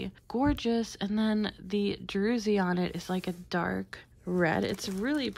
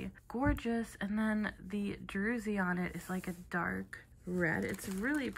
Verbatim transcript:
gorgeous. And then the druzy on it is like a dark red. It's really